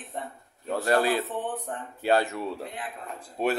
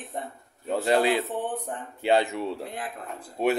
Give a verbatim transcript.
Joselito, que ajuda. Pois